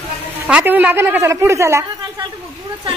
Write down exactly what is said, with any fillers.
आता मी मागं नका चला पुढे चला.